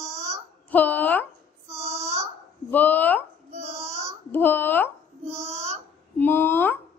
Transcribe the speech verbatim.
फ ब भ म